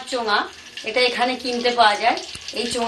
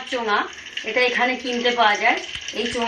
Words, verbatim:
চোঙা, এটা এখানে কিনতে পাওয়া যায়। এই চোঙা